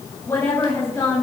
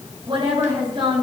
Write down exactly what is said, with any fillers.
whatever has gone